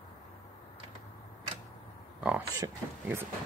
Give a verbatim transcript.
Oh shit, I guess it